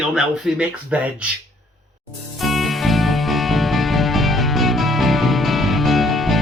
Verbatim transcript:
on Alfie Mix Veg.